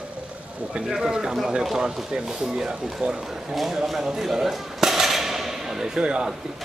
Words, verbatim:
Åke Nilssons gamla högtalarsystem fungerar fortfarande. Kan du köra mellantid eller? Ja, det kör jag alltid.